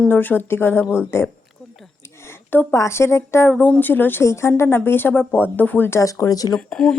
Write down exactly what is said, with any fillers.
সুন্দর সত্যি কথা বলতে। তো পাশের একটা রুম ছিল, সেইখানটা না বেশ আবার পদ্ম ফুল চাষ করেছিল, খুব